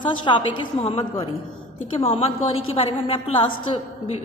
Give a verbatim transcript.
First topic is Mohammad Ghori. ठीक है, मोहम्मद गौरी के बारे में हमने आपको लास्ट